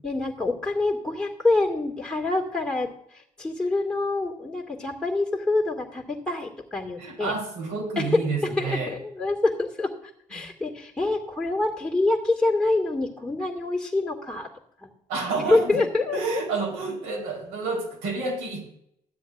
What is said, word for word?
で、なんかお金ごひゃくえん払うから、千鶴のなんかジャパニーズフードが食べたいとか言っあ、て。すごくいいですね。ま、そうそう。で、え、これは照り焼きじゃないのにこんなに美味しいのかとか。あ、ほんとに。あの、え、なななんつか、照り焼き